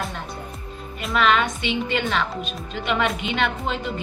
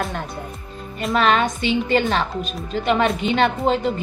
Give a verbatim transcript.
ના જાય. એમાં સિંગ તેલ નાખું છું. જો તમારે ઘી નાખવું હોય તો